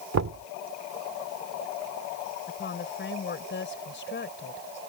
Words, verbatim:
Upon the framework thus constructed,